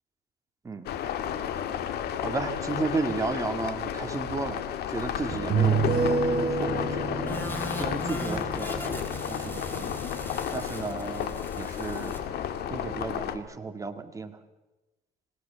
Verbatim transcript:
嗯，好的，今天跟你聊一聊呢，开心多了，觉得自己没有错误的地方，虽然自己的比较少，但是呢，也是工作比较稳定，生活比较稳定了。